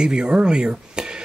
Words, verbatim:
you earlier,